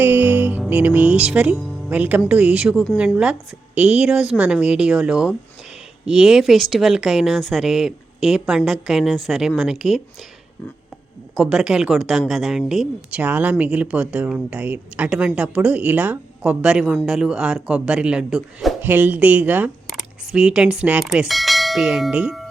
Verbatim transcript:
నేను మీ Eshwari, welcome to Eshu cooking and vlogs. ఈరోజు మన వీడియోలో ఏ ఫెస్టివల్కైనా సరే, ఏ పండగకైనా సరే మనకి కొబ్బరికాయలు కొడతాం కదండి, చాలా మిగిలిపోతూ ఉంటాయి. అటువంటప్పుడు ఇలా కొబ్బరి ఉండలు ఆర్ కొబ్బరి లడ్డు హెల్తీగా స్వీట్ అండ్ స్నాక్ రెసిపీ అండి.